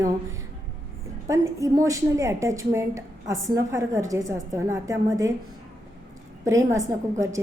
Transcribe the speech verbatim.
पण emotionally attachment असणं फार गरजेचं असतं. नात्यामध्ये प्रेम असणं खूप गरजेचं